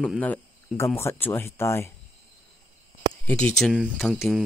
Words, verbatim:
nụm na gam khat chu a hitai heti chun thangting